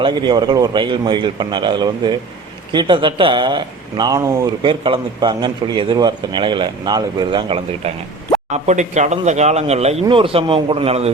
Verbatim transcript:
அழகிரி அவர்கள் ஒரு ரயில் மறியல் பண்ணார். அதில் வந்து கிட்டத்தட்ட நானூறு பேர் கலந்துப்பாங்கன்னு சொல்லி எதிர்பார்த்த நிலையில் நாலு பேர் தான் கலந்துக்கிட்டாங்க. அப்படி கடந்த காலங்களில் இன்னொரு சம்பவம் கூட நடந்தது.